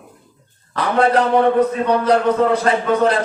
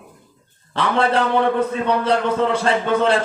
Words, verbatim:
আমরা যা মনে করছি পঞ্চাশ বছর ষাট বছর